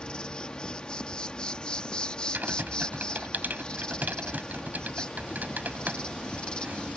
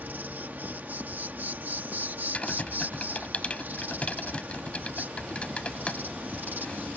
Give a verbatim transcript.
(no speech)